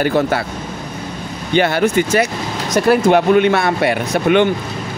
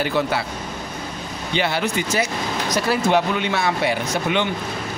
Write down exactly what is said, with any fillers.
dari kontak. Ya harus dicek sekring dua puluh lima ampere sebelum